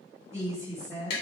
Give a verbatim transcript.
These, he said,